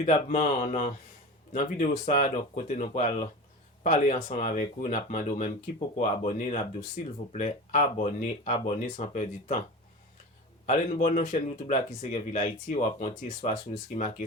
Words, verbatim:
Évidemment, dans la vidéo ça, donc côté nous pourrons parler ensemble avec vous, nous avons demandé même qui pourquoi abonner, nous avons dit s'il vous plaît, abonnez, abonnez sans perdre du temps. Allez nous voir dans la chaîne YouTube là qui c'est Kevin Haïti, ou à prendre espace sur ce qui marque